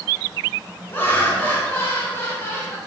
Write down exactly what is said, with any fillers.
(no speech)